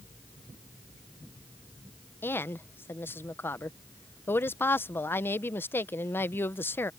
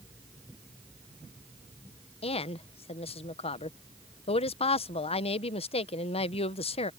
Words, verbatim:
And, said Missus Micawber, though it is possible I may be mistaken in my view of the ceremony,